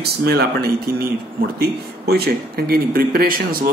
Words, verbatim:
smell આપણને અહીંથી નહીં મળતી હોય છે, કારણ કે એની પ્રિપેરેશન્સ